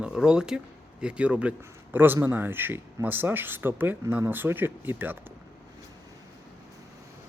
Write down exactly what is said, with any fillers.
Ролики, які роблять розминаючий масаж стопи на носочок і п'ятку.